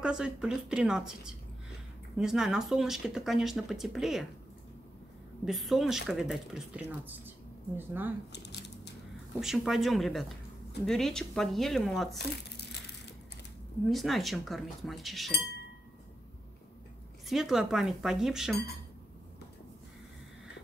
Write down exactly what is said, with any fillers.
показывает плюс тринадцать. Не знаю, на солнышке-то, конечно, потеплее. Без солнышка, видать, плюс тринадцать. Не знаю. В общем, пойдем, ребят. Бюречек подъели, молодцы. Не знаю, чем кормить мальчишей. Светлая память погибшим.